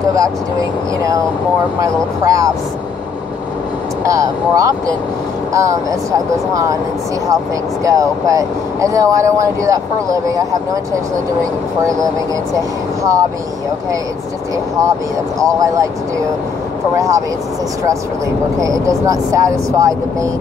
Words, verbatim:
go back to doing, you know, more of my little crafts uh, more often um, as time goes on and see how things go. But, and no, I don't want to do that for a living. I have no intention of doing it for a living. It's a hobby, okay? It's just a hobby. That's all I like to do for my hobby. It's just a stress relief, okay? It does not satisfy the main